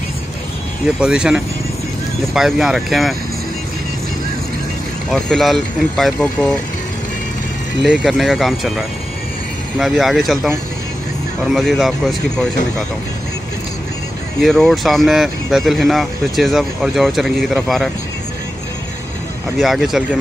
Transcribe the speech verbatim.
ये पोजीशन है, ये पाइप यहाँ रखे हुए हैं और फ़िलहाल इन पाइपों को ले करने का काम चल रहा है। मैं अभी आगे चलता हूँ और मज़ीद आपको इसकी पोजीशन दिखाता हूँ। ये रोड सामने बैतुल हिना, फिर चेज़ब और जौहर चरंगी की तरफ आ रहा है। अभी आगे चल के